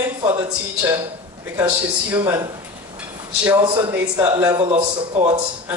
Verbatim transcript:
For the teacher, because she's human, she also needs that level of support. And